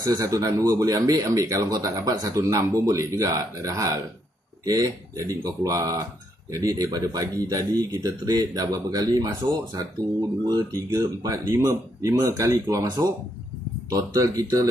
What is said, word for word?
satu enam dua boleh ambil, ambil. Kalau kau tak dapat satu enam pun boleh juga, tak ada hal. Okey, jadi kau keluar. Jadi daripada pagi tadi kita trade dah berapa kali masuk? satu, dua, tiga, empat, lima. lima kali keluar masuk. Total kita